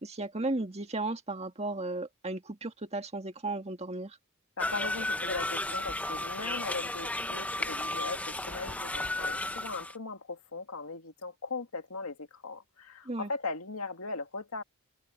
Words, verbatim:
s'il y a quand même une différence par rapport, heu, à une coupure totale sans écran avant de dormir? Bah, par exemple, je posais la question parce que même avec le Kleenex ou le Libresse, le sommeil est souvent un peu moins profond qu'en évitant complètement les écrans. En Ouais. fait, la lumière bleue, elle retarde